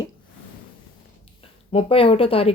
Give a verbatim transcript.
ముప్పై ఒకటో తారీఖు